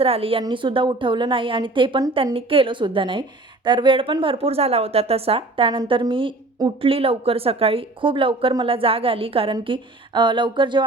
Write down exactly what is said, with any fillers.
आली यांनी सुद्धा उठवलं नाही आणि ते पण त्यांनी केलं सुद्धा नाही. तर वेळ पण भरपूर झाला होता तसा. त्यानंतर मी उठली लवकर, सकाळी खूप लवकर मला जाग आली, कारण की लवकर जेव्हा